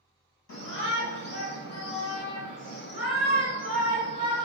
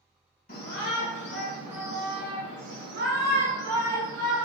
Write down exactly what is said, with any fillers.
(no speech)